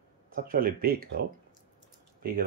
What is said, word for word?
It's actually big though, bigger